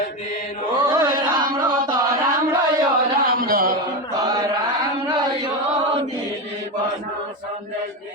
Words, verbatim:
राम्रो त राम्रो यो राम्रो त राम्रो यो मिली बस्नु सन्देश